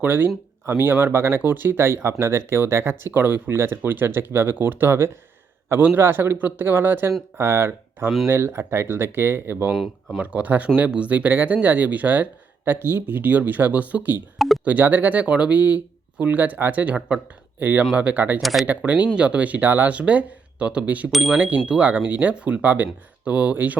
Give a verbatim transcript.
করে দিন। আমি আমার বাগানে করছি, তাই আপনাদেরকেও দেখাচ্ছি করবী ফুল গাছের পরিচর্যা কীভাবে করতে হবে। আর বন্ধুরা, আশা করি প্রত্যেকে ভালো আছেন। আর থাম্বনেল আর টাইটেল দেখে এবং আমার কথা শুনে বুঝতেই পেরে গেছেন যে আজ এই বিষয়টা কী, ভিডিওর বিষয়বস্তু কী। তো যাদের কাছে করবী ফুল গাছ আছে, ঝটপট এইরকমভাবে কাটাই ছাঁটাইটা করে নিন। যত বেশি ডাল আসবে তত বেশি পরিমাণে কিন্তু আগামী দিনে ফুল পাবেন। তো এই